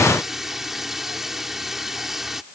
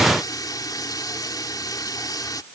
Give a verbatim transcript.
(no speech)